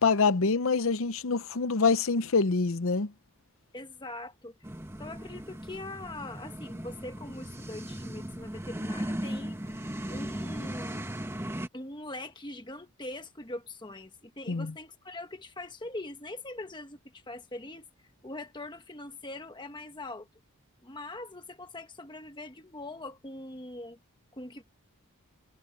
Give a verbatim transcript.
pagar bem, mas a gente no fundo vai ser infeliz, né? Exato. Então, eu acredito que, a, assim, você como estudante de medicina veterinária tem um, um leque gigantesco de opções e, tem, e você Sim. tem que escolher o que te faz feliz. Nem sempre, às vezes, o que te faz feliz, o retorno financeiro é mais alto, mas você consegue sobreviver de boa com, com o que